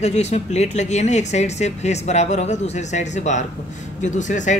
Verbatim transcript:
जो इसमें प्लेट लगी है ना, एक साइड से फेस बराबर होगा, दूसरे साइड से बाहर को, जो दूसरे साइड